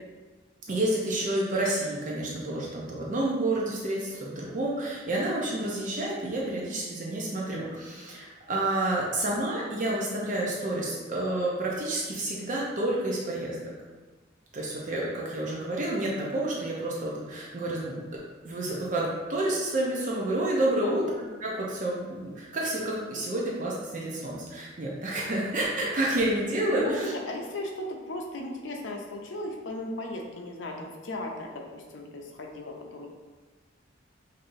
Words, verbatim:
ездит еще и по России, конечно, тоже там то в одном городе встретится, то в другом. И она, в общем, разъезжает, и я периодически за ней смотрю. А сама я выставляю сторис э, практически всегда только из поездок. То есть, вот я, как я уже говорила, нет такого, что я просто вот говорю, выкладываю сторис со своим лицом, и говорю, ой, доброе утро, как вот все, как, се- как сегодня классно светит солнце. Нет, так, так я не делаю. Слушай, а если что-то просто интересное случилось помимо поездки, не знаю, там в театр, допустим, ты сходила, который